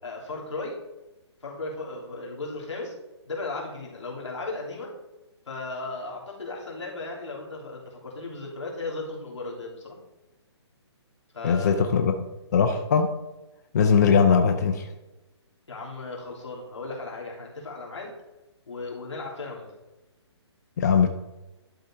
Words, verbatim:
فار كراي فار كراي الجزء الخامس ده من الالعاب الجديده. لو من الالعاب القديمه فاعتقد احسن لعبه يعني لو انت انت فكرتني بالذكريات هي ازاي تخنق جارك بصراحه. ف يعني ازاي تخنق بقى صراحة لازم نرجع نلعبها تاني. يا عم خلصان، هقول لك على حاجه، احنا هنتفق على ميعاد و... ونلعب فيها وقت. يا عم